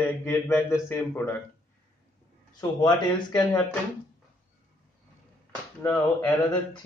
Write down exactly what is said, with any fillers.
get back the same product. So what else can happen? Now another